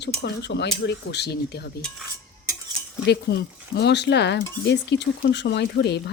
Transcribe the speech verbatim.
কিছুক্ষণ সময় ধরে কষিয়ে নিতে হবে। দেখুন মশলা বেশ কিছুক্ষণ সময় ধরে